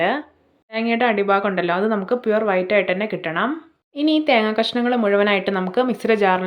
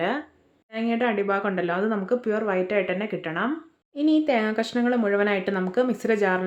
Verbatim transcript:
തേങ്ങയുടെ അടിഭാഗം ഉണ്ടല്ലോ അത് നമുക്ക് പ്യുവർ വൈറ്റ് ആയിട്ട് തന്നെ കിട്ടണം. ഇനി ഈ തേങ്ങ കഷ്ണങ്ങൾ മുഴുവനായിട്ട് നമുക്ക് മിക്സിയുടെ ജാറിൽ